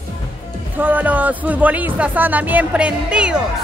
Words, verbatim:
Todos los futbolistas están bien prendidos.